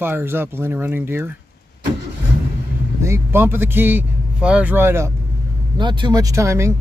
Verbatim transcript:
fires up, Lenny Running Deer. The bump of the key fires right up. Not too much timing.